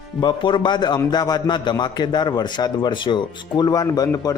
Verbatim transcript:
બપોર બાદ અમદાવાદમાં ધમાકેદાર વરસાદ વરસ્યો. સ્કૂલ વાન બંધ પડતા